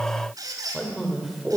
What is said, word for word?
One moment.